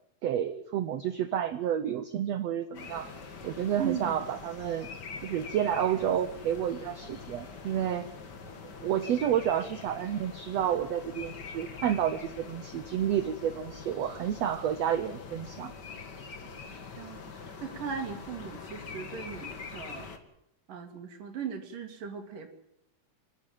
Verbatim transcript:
给父母就是办一个旅游签证或者是怎么样，我真的很想把他们就是接来欧洲陪我一段时间，因为我其实我主要是想让他们知道我在这边就是看到的这些东西，经历这些东西，我很想和家里人分享。那看来你父母其实对你的，呃，怎么说，对你的支持和陪